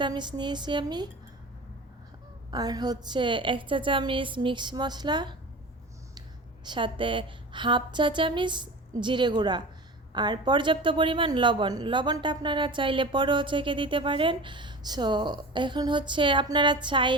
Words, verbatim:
চামচ নিয়েছি আমি, আর হচ্ছে এক চা চামচ মিক্স মশলা, সাথে হাফ চা চামচ জিরে গুঁড়া, আর পর্যাপ্ত পরিমাণ লবণ। লবণটা আপনারা চাইলে পরেও চেখে দিতে পারেন। সো এখন হচ্ছে আপনারা চাই